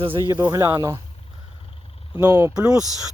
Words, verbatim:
Заїду, гляну. Ну, плюс